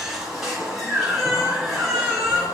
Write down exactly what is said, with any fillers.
(no speech)